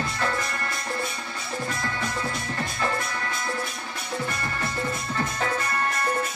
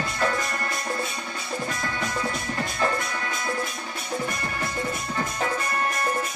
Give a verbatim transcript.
(no speech)